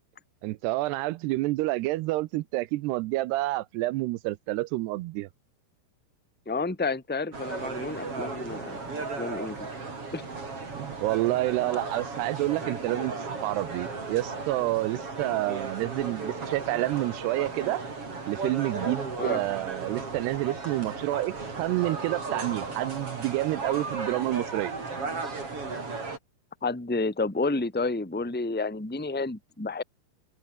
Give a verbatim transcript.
انت اه انا عارف اليومين دول اجازه، قلت انت اكيد موديها بقى افلام ومسلسلات ومقضيها. اه انت انت عارف انا مجنون افلام. افلام انجلش. والله لا لا، بس عايز اقول لك انت لازم تشوف عربي يا اسطى. لسه نازل، لسه شايف اعلان من شويه كده لفيلم جديد اه آه لسه نازل اسمه مشروع اكس. خمن كده بتاع مين؟ حد جامد قوي في الدراما المصريه. حد؟ طب قول لي، طيب قول لي يعني اديني هنت بحب.